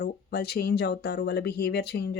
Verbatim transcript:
వాళ్ళు చేంజ్ అవుతారు, వాళ్ళ బిహేవియర్ చేంజ్